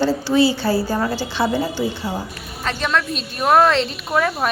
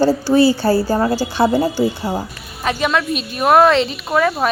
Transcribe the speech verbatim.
তাহলে তুই খাই, তুই আমার কাছে খাবে না, তুই খাওয়া। আজকে আমার ভিডিও এডিট করে